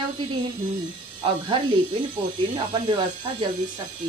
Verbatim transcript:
होती दी और घर लेपिन पोतिन अपन व्यवस्था जल्दी सकती